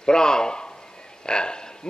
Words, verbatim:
from uh,